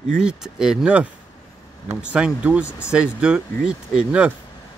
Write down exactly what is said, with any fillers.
huit et neuf. Donc cinq, douze, seize, deux, huit et neuf.